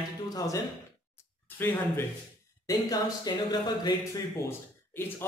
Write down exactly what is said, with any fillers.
ninety-two thousand three hundred. Then comes stenographer grade three post. It's